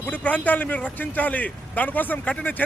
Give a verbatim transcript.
గుడి ప్రాంతాలను మీరు రక్షించాలి. దానికోసం కఠిన